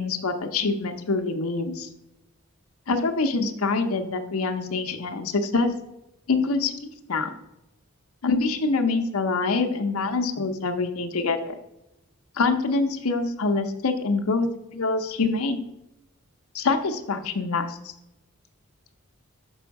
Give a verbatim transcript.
what achievement truly means. Transformations guided that realization, and success includes peace now. Ambition remains alive and balance holds everything together. Confidence feels holistic and growth feels humane. Satisfaction lasts.